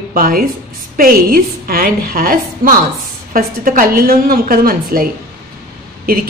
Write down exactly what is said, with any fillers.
occupies space and has mass. First the kallil nonnu namukku adu manasilayi.